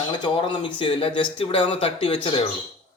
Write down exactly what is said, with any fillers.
ഞങ്ങൾ ചോറൊന്നും മിക്സ് ചെയ്തില്ല, ജസ്റ്റ് ഇവിടെ ഒന്ന് തട്ടി വെച്ചതേ ഉള്ളൂ.